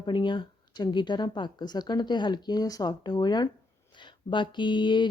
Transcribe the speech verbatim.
ਆਪਣੀਆਂ ਚੰਗੀ ਤਰ੍ਹਾਂ ਪੱਕ ਸਕਣ ਤੇ ਹਲਕੀਆਂ ਜਿਹੀਆਂ ਸੌਫਟ ਹੋ ਜਾਣ। ਬਾਕੀ ਇਹ